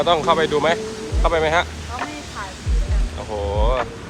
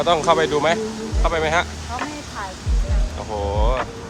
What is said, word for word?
ต้องเข้าไปดูไหมเข้าไปไหมฮะโอ้โห